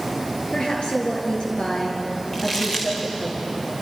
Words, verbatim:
Perhaps you'll want me to buy a piece of the